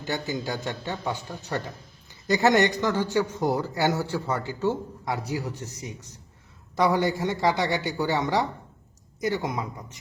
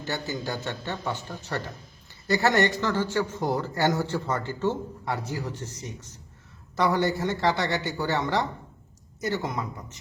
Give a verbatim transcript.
দুইটা তিনটা চারটা পাঁচটা ছয়টা। এখানে এক্স নট হচ্ছে ফোর, এন হচ্ছে ফর্টি টু আর জি হচ্ছে সিক্স। তাহলে এখানে কাটাকাটি করে আমরা এরকম মান পাচ্ছি।